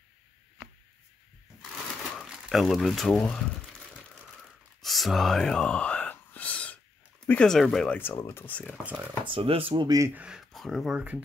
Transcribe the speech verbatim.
elemental scions. Because everybody likes elemental scions. So this will be part of our